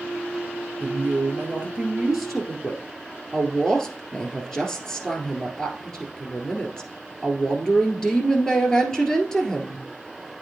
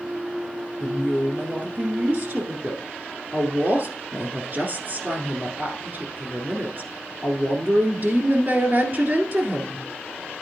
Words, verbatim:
The mule may not have been used to the whip. A wasp may have just stung him at that particular minute. A wandering demon may have entered into him.